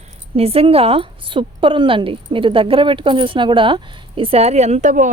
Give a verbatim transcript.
నిజంగా సూపర్ ఉందండి. మీరు దగ్గర పెట్టుకొని చూసినా కూడా ఈ శారీ ఎంత బాగుంది.